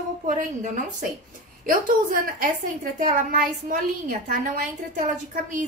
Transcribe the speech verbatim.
eu vou pôr ainda, eu não sei. Eu tô usando essa entretela mais molinha, tá? Não é entretela de camisa.